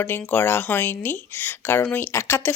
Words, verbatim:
recording করা হয়নি, কারণ ওই একাতে